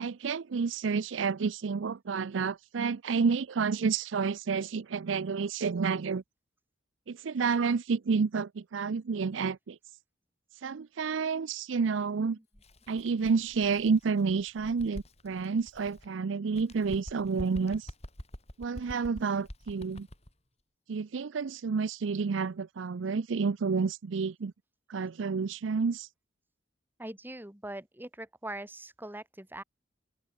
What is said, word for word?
I can't research every single product, but I make conscious choices in categories that matter. It's a balance between practicality and ethics. Sometimes, you know, I even share information with friends or family to raise awareness. Well, how about you? Do you think consumers really have the power to influence big corporations? I do, but it requires collective action.